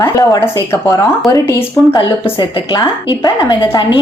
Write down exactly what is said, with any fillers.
வடை சேர்க்க போறோம். ஒரு டீஸ்பூன் கல்லுப்பு சேர்த்துக்கலாம். இப்ப நம்ம இந்த தண்ணி